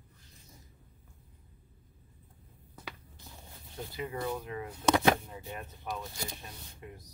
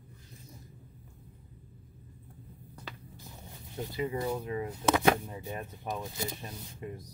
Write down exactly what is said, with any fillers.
The two girls are adopted and their dad's a politician who's